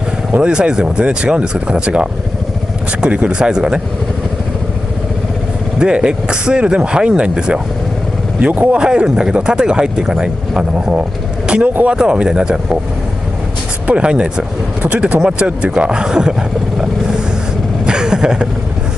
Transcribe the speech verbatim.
同じサイズでも全然違うんですけど、形がしっくりくるサイズがね。で エックスエル でも入んないんですよ。横は入るんだけど縦が入っていかない、あのキノコ頭みたいになっちゃうの、こうすっぽり入んないんですよ。途中で止まっちゃうっていうか